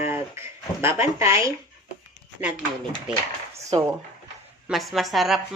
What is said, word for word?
nagbabantay, nagninigpit. So, mas masarap